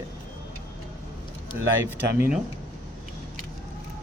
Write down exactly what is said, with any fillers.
live terminal